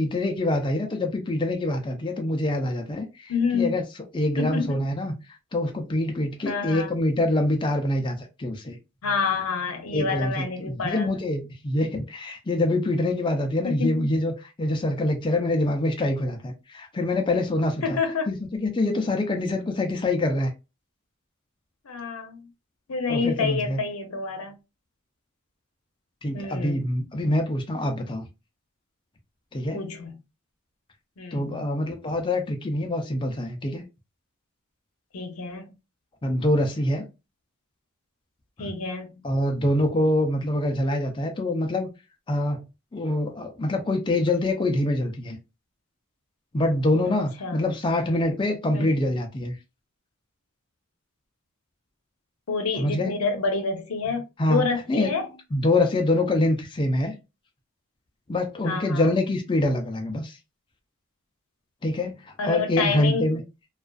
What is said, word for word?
पीटने की बात आई ना, तो जब भी पीटने की बात आती है तो मुझे याद आ जाता है कि हम्म। अगर सो- एक ग्राम सोना है ना, तो उसको पीट पीट के हाँ एक हाँ मीटर लंबी तार बनाई जा सकती है उससे, हाँ हाँ, ये एक वाला ग्राम से। मैंने तो भी ये पढ़ा मुझे, ये ये जब भी पीटने की बात आती है ना, ये ये जो ये जो सर्कल लेक्चर है मेरे दिमाग में स्ट्राइक हो जाता है। फिर मैंने पहले सोना सोचा, फिर सोचा कि अच्छा ये तो सारी कंडीशन को सेटिस्फाई कर रहा है। हाँ, तो नहीं, फिर सही समझ है, गए। सही है तुम्हारा। ठीक है, अभी हम्म। अभी मैं पूछता हूँ, आप बताओ। ठीक है। पूछो। तो हम्म। अ, मतलब बहुत ज्यादा ट्रिकी नहीं है, बहुत सिंपल सा है, ठीक है। ठीक है। दो रस्सी है, ठीक है। और दोनों को मतलब अगर जलाया जाता है तो मतलब आ, वो अ, मतलब कोई तेज जलती है, कोई धीमे जलती है, बट दोनों ना अच्छा। मतलब साठ मिनट पे कंप्लीट हम्म। जल जाती है। पूरी समझ गए। जितनी र, बड़ी रस्सी है। दो हाँ रस्सी नहीं, है। दो रस्सी दोनों का लेंथ सेम है, बट हाँ उनके हाँ। जलने की स्पीड अलग अलग है बस। ठीक है। और और एक घंटे टाइमिंग। में